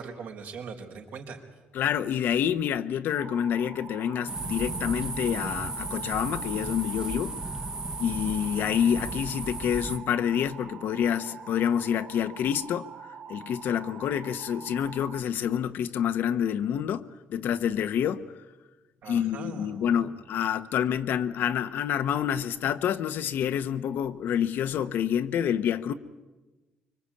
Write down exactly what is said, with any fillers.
recomendación, la tendré en cuenta. Claro, y de ahí, mira, yo te recomendaría que te vengas directamente a, a Cochabamba, que ya es donde yo vivo, y ahí, aquí sí te quedes un par de días porque podrías, podríamos ir aquí al Cristo, el Cristo de la Concordia, que es, si no me equivoco es el segundo Cristo más grande del mundo, detrás del de Río. Y, Ajá. y bueno, actualmente han, han, han armado unas estatuas, no sé si eres un poco religioso o creyente del Vía Cruz.